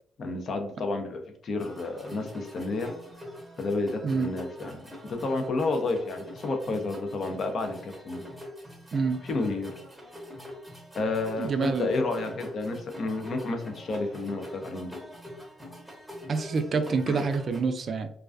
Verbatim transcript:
لإن ساعات طبعًا بيبقى في كتير ناس مستنية، فده بيزتّ إمم. الناس يعني. ده طبعًا كلّها وظايف يعني، الsupervisor ده طبعًا بقى بعد الكابتن، إمم. في مدير. آآ فأنت جمال. إيه رأيك أنت نِفْسك م ممكن مثلًا تشتغل إيه في اللي أنا قُلت لك عليهم دول؟ حاسس الكابتن كده حاجة في النُص يعني.